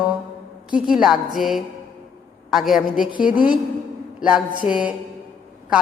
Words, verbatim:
কি কি লাগছে আগে আমি দেখিয়ে দিই। লাগছে